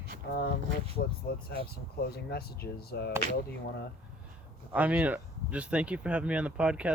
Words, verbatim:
Um, let's let's let's have some closing messages. Uh, Will, do you want to? I mean, just thank you for having me on the podcast.